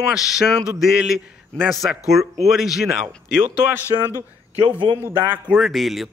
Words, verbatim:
estão achando dele nessa cor original? Eu tô achando que eu vou mudar a cor dele.